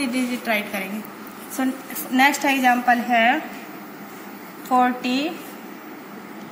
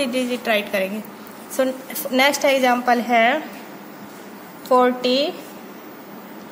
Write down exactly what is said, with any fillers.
Digit right करेंगे। So next example है forty